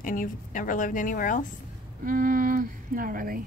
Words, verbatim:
And you've never lived anywhere else? Mm, not really.